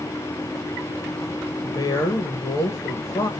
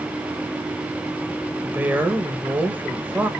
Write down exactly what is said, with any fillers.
Bear, wolf, and fox.